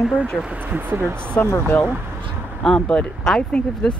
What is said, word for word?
Cambridge, or if it's considered Somerville, um, but I think of this